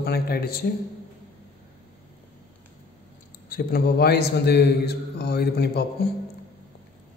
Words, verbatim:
Connect ஆகிடுச்சு. So இப்போ நம்ம வாய்ஸ் வந்து இது பண்ணி பார்ப்போம்.